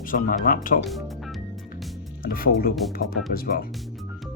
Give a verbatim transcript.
It's on my laptop, and the folder will pop up as well.